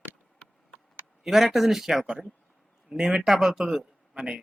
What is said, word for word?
এবার একটা জিনিস খেয়াল করেন, নেমেরটা আপাতত মানে